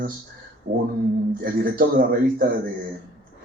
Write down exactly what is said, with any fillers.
Un, el director de una revista de,